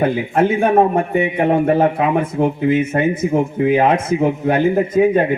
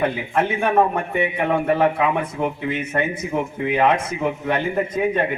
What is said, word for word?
ಅಲ್ಲಿ ಅಲ್ಲಿಂದ ನಾವು ಮತ್ತೆ ಕೆಲವೊಂದೆಲ್ಲ ಕಾಮರ್ಸ್ಗೆ ಹೋಗ್ತೀವಿ, ಸೈನ್ಸಿಗೆ ಹೋಗ್ತೀವಿ, ಆರ್ಟ್ಸಿಗೆ ಹೋಗ್ತೀವಿ, ಅಲ್ಲಿಂದ ಚೇಂಜ್ ಆಗುತ್ತೆ.